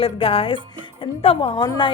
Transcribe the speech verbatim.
guys, ఎంత బాగున్నాయి